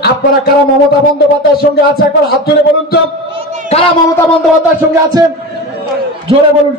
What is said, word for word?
আপনারা কারা মমতা বন্দ্যোপাধ্যায়ের সঙ্গে আছে একবার হাত তুলে বলুন তো, কারা মমতা বন্দ্যোপাধ্যায়ের সঙ্গে আছেন? জোরে বলুন।